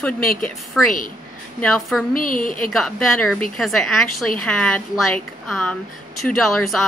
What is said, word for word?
would make it free. Now for me, it got better because I actually had like um, two dollars off